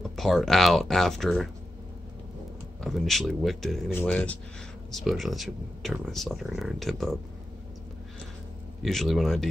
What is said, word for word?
a part out after I've initially wicked it anyways. I suppose I should turn my soldering iron tip up. Usually when I